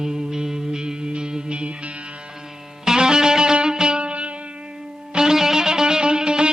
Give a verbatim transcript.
(no speech)